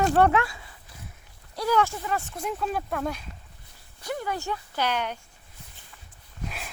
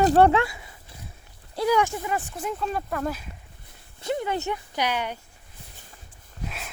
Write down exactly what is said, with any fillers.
Vloga i właśnie teraz z kuzynką nad tamę. Przywitaj się. Cześć.